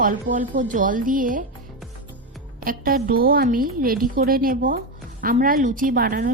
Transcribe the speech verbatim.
অল্প অল্প জল দিয়ে একটা ডো আমি রেডি করে নেব। আমরা লুচি বানানোর